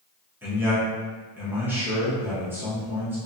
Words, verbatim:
And yet, am I sure that at some points